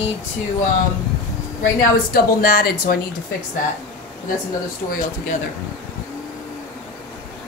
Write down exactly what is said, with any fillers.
need to, um, right now it's double knotted, so I need to fix that. But that's another story altogether.